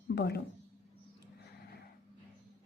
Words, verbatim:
বলো।